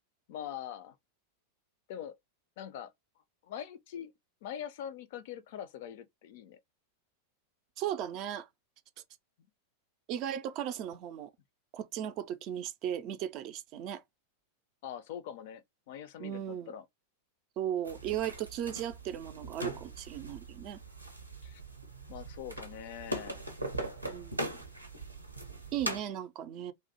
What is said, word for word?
まあ、でも、なんか、毎日、毎朝見かけるカラスがいるっていいね。そうだね。意外とカラスの方もこっちのこと気にして見てたりしてね。ああ、そうかもね。毎朝見るんだったうん。ら。そう、意外と通じ合ってるものがあるかもしれないよね。まあそうだね。うん。いいね、なんかね。